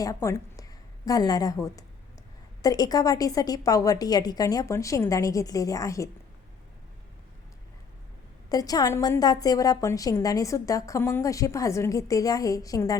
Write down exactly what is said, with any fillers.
आपण घालणार आहोत। तर एका वाटीसाठी पाववाटी या ठिकाणी आपण शेंगदाणे घेतलेले आहेत। तर छान मंद आचेवर आपण शेंगदाणे सुद्धा खमंग असे भाजून घेतलेले आहे। शेंगदाणे